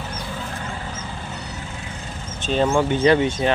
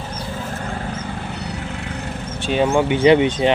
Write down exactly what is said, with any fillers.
જે એમાં બીજા બી છે.